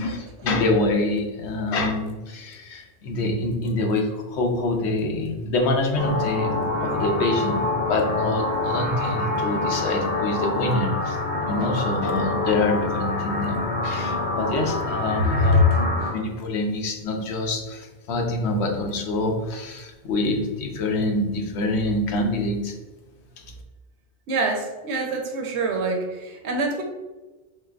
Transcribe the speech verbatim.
in the way um, in the in, in the way how, how the the management of the of the patient, but not, not until to decide who is the winner. You know, so uh, there are different things now. But yes, um, many polemics, not just Fatima, but also with different different candidates. Yes, yes, that's for sure. Like, and that's what